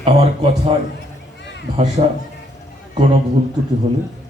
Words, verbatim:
আমার কথায় ভাষা কোনো ভুল ত্রুটি হলে